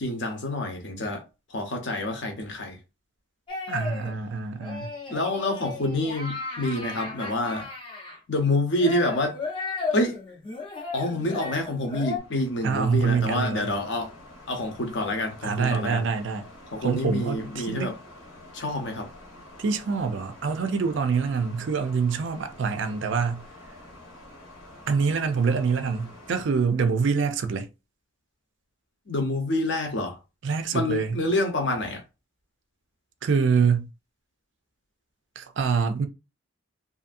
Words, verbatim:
จริงจังซะหน่อยถึงจะพอเข้าใจว่าใครเป็นใครอ่าอ่าอ่าแล้วแล้วของคุณนี่มีไหมครับแบบว่า The Movie ที่แบบว่าเฮ้ยอ๋อผมนึกออกแล้วของผมมีอีกมีอีกหนึ่ง movie นะแต่ว่าเดี๋ยวเราเอาเอาของคุณก่อนแล้วกันได้ได้ได้ได้ของคุณมีมีที่แบบชอบไหมครับที่ชอบเหรอเอาเท่าที่ดูตอนนี้แล้วกันคือเอาจริงชอบหลายอันแต่ว่าอันนี้แล้วกันผมเลือกอันนี้แล้วกันก็คือ The Movie แรกสุดเลย The Movie แรกเหรอแรกสุดเลยเนื้อเรื่องประมาณไหนอ่ะคืออ่า